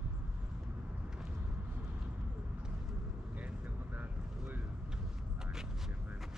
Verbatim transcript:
And the one that will